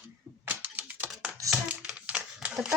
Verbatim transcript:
Все.